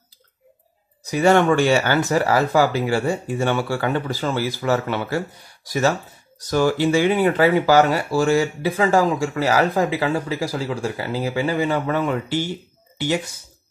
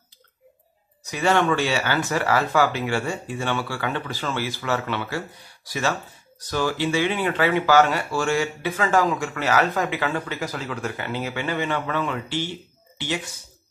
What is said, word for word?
So இதான் நம்மளுடைய answer alpha அப்படிங்கிறது. இது நமக்கு கண்டுபிடிச்சோம், ரொம்ப யூஸ்ஃபுல்லாக இருக்கும் நமக்கு. ஸோ இதான். ஸோ இந்த வீடியோ நீங்கள் ட்ரை பண்ணி பாருங்கள். ஒரு டிஃப்ரெண்ட்டாக உங்களுக்கு இருக்கும். ஆல்ஃபா எப்படி கண்டுபிடிக்க சொல்லி கொடுத்துருக்கேன். நீங்கள் இப்போ என்ன வேணும் அப்படின்னா உங்களுக்கு டி டிஎக்ஸ்